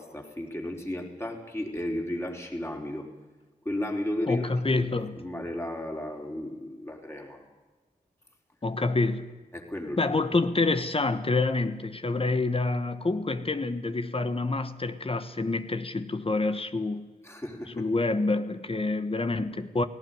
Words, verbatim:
affinché non si attacchi e rilasci l'amido. Quell'amido che ho capito formare la, la, la crema. Ho capito. È quello. Beh, molto interessante, veramente. Ci avrei da. Comunque, te devi fare una masterclass e metterci il tutorial su, sul web, perché veramente può